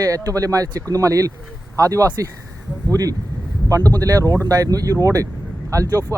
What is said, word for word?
ഏറ്റവും വലിയ മല ചിക്കുന്നുമലയിൽ ആദിവാസി ഊരിൽ പണ്ട് മുതലേ റോഡുണ്ടായിരുന്നു. ഈ റോഡ് അൽജോഫ്